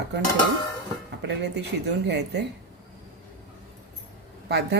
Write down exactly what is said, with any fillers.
झाकण ठेवून आपल्याला ते शिजवून घ्यायचं आहे. पाच दहा